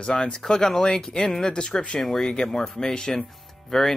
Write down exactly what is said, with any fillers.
Designs. Click on the link in the description where you get more information. Very